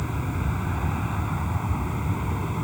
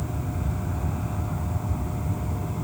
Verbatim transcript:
(no speech)